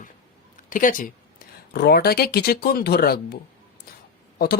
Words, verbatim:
ঠিক আছে, রটাকে কিছুক্ষণ ধরে রাখবো, অথবা